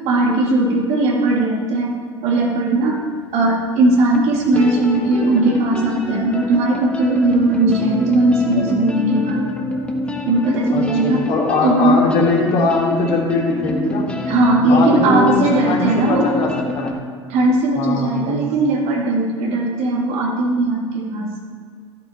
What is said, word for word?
पहाड़ की चोटी पे लेपर्ड रहता है और लेपर्ड ना अ, इंसान की स्मेल सूंघ के उनके पास आता है। वो तुम्हारे पत्तों को ज़रूर घुस जाएँगे, तुम्हें मिस कैसे होने के बाद उनको पता चल जाएगा। और आ, तो आग जलेगी तो आग भी तो जलती हुई दिखेगी ना। हाँ, लेकिन आग से डरते हैं ना, बचा जा सकता है। ठंड से बचा जाएगा, लेकिन लेपर्ड डर डरते हैं, वो आते ही नहीं आपके पास।